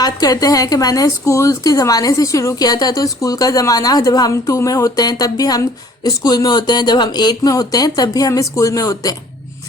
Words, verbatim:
बात करते हैं कि मैंने स्कूल के ज़माने से शुरू किया था। तो स्कूल का ज़माना जब हम टू में होते हैं तब भी हम स्कूल में होते हैं, जब हम एट में होते हैं तब भी हम स्कूल में होते हैं।